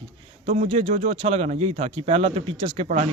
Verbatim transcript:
तो मुझे जो जो अच्छा लगा ना यही था कि पहला तो टीचर्स के पढ़ाने